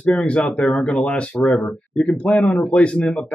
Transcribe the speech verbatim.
bearings out there aren't going to last forever. You can plan on replacing them about